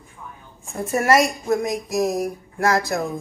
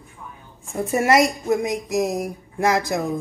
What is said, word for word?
So tonight we're making nachos.